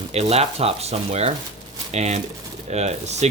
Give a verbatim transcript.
a laptop somewhere and uh,